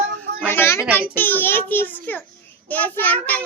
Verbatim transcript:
వంట అయితే రెడీ చేస్తాం.